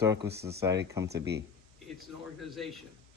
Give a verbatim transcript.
Historical Society come to be? It's an organization.